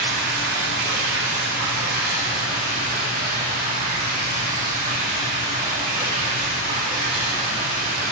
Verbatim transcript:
(no speech)